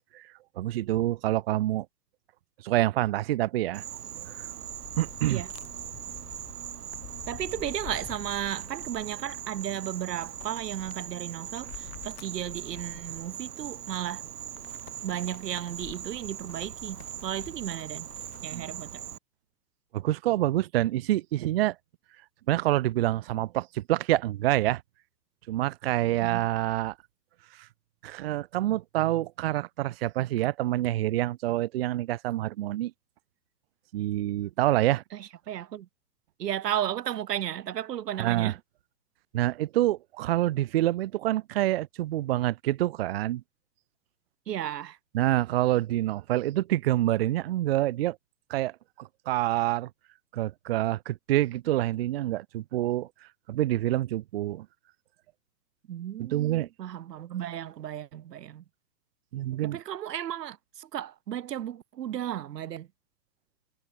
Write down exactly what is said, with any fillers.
Bagus itu kalau kamu suka yang fantasi tapi ya. Iya. Tapi itu beda nggak sama, kan kebanyakan ada beberapa yang ngangkat dari novel terus dijadiin movie tuh malah banyak yang di itu yang diperbaiki. Kalau itu gimana Dan? Yang Harry Potter? Bagus kok, bagus, dan isi isinya sebenarnya kalau dibilang sama plak-ciplak ya enggak ya. Cuma kayak ke, kamu tahu karakter siapa sih ya temannya Harry yang cowok itu yang nikah sama Hermione? Si tahu lah ya. Eh, siapa ya aku? Iya tahu, aku tahu mukanya, tapi aku lupa namanya. Nah, nah itu kalau di film itu kan kayak cupu banget gitu kan. Iya. Nah kalau di novel itu digambarinnya enggak, dia kayak kekar, gagah, gede gitulah intinya, enggak cupu. Tapi di film cupu. Hmm, itu mungkin paham paham kebayang kebayang kebayang. Ya, mungkin... Tapi kamu emang suka baca buku drama Dan?